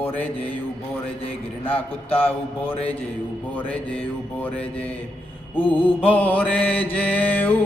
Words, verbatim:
ઉભો રેજે ઉભો રેજે ગીરના કુત્તા ઉભો રેજે ઉભો રેજે ઉભો રેજે ઉભો રેજે